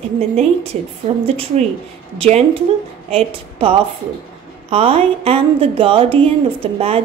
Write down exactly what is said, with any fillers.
emanated from the tree, gentle yet powerful. I am the guardian of the magic